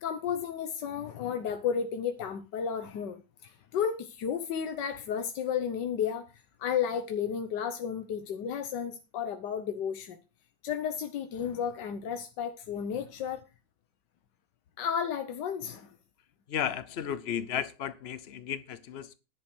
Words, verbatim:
composing a song, or decorating a temple or home. Don't you feel that festival in India are like living classroom teaching lessons or about devotion, generosity, teamwork, and respect for nature all at once? Yeah, absolutely. That's what makes Indian festivals